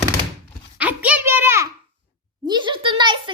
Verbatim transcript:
А тепер, Вера, ніже штанайся.